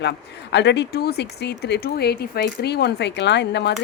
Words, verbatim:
already two sixty three two eighty five three one ஃபைவ்க்கெல்லாம் இந்த மாதிரி